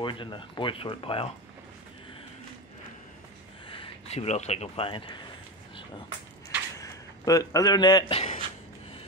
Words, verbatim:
boards in the board sort pile. See what else I can find. So, but other than that,